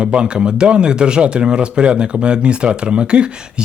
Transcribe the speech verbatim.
банками даних, держателями, розпорядниками, адміністраторами яких